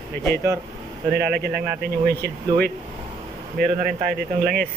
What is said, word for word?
radiator. So nilalagyan lang natin yung windshield fluid. Meron na rin tayo ditong langis.